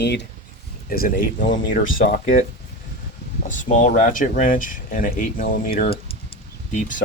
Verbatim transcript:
need is an eight millimeter socket, a small ratchet wrench, and an eight millimeter deep